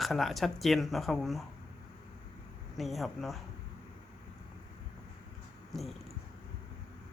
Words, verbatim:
ขระชัดเจนนะครับผมเนาะนี่ครับเนาะนี่